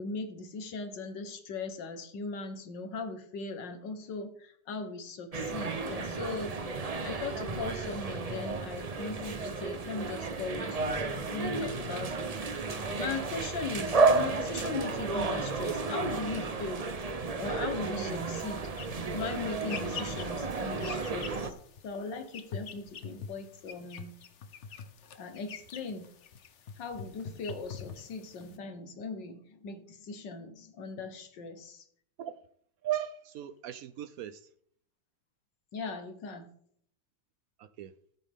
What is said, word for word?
we make decisions under stress as humans, you know, how we fail and also how we succeed. Yeah, so I got to call someone, then I promptly okay, let me just call you. Let me talk about it. My question is, in a decision making under stress, how do you feel or how will you succeed while making decisions under stress? So I would like you to help me to pinpoint some and explain how we do fail or succeed sometimes when we make decisions under stress. So I should go first. Yeah, you can. Okay.